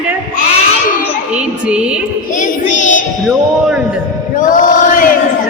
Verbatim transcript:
And. Egypt. Egypt. Rolled. Rolled.